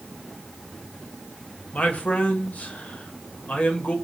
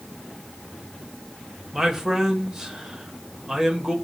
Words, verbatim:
My friends, I am Gopal.